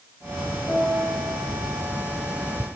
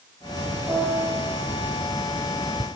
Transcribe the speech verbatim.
(no speech)